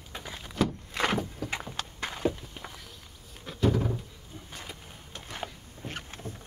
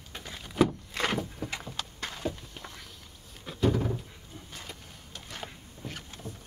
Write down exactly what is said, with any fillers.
(no speech)